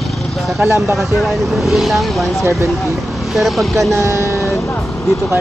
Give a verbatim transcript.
Sa Calamba kasi yun lang, one seventy. Pero pagka na dito ka